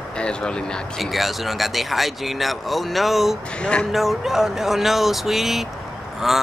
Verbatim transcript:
That is really not cute. And girls who don't got their hygiene up. Oh no, no, no, no, no, no, sweetie. Uh